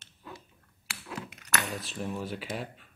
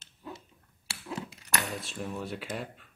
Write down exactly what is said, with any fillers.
Now let's remove the cap.